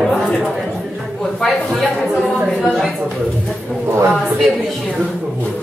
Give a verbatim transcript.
Вот, поэтому я хотела вам предложить а, следующее.